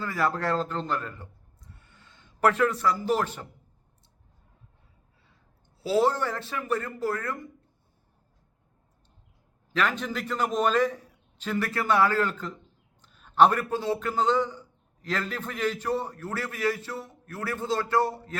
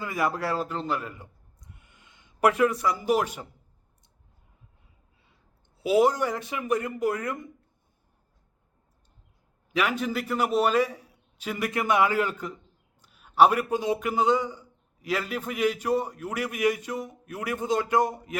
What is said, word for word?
ഞാൻ കേരളത്തിലൊന്നുമല്ലല്ലോ. പക്ഷെ ഒരു സന്തോഷം, ഓരോ ഇലക്ഷൻ വരുമ്പോഴും ഞാൻ ചിന്തിക്കുന്ന പോലെ ചിന്തിക്കുന്ന ആളുകൾക്ക് അവരിപ്പോൾ നോക്കുന്നത് L D F ജയിച്ചോ U D F ജയിച്ചോ U D F തോറ്റോ